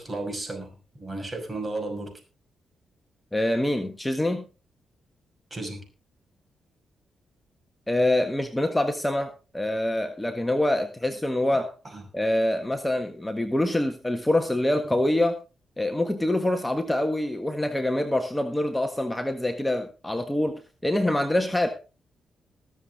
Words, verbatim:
يطلعوا بيه السما، وانا شايف ان ده غلط برضه. آه مين تشيزني؟ تشيزني. آه مش بنطلع بالسما، آه لكن هو تحس ان هو آه مثلا ما بيجولوش الف- الفرص اللي هي القويه. آه ممكن تجيله فرص عبيطه قوي، واحنا كجماهير برشلونه بنرضى اصلا بحاجات زي كده على طول، لان احنا ما عندناش حارس.